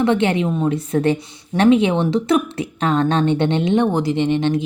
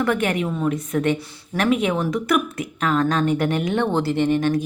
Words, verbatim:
ಬಗ್ಗೆ ಅರಿವು ಮೂಡಿಸ್ತದೆ, ನಮಗೆ ಒಂದು ತೃಪ್ತಿ, ನಾನು ಇದನ್ನೆಲ್ಲ ಓದಿದ್ದೇನೆ, ನನಗೆ